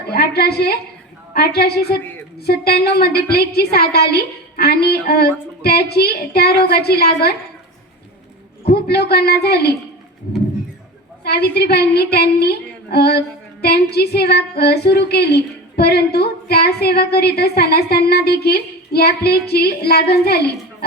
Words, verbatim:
अठराशे अठराशे सत्त्याण्णव मध्ये प्लेगची साथ आली आणि त्याची त्या रोगाची लागण खूप लोकांना झाली. सावित्रीबाईंनी त्यांनी त्यांची सेवा सुरू केली, परंतु त्या सेवा करीत असताना त्यांना देखील या प्लेगची लागण झाली.